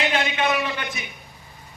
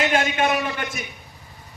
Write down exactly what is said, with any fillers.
అధికారంలోకి వచ్చి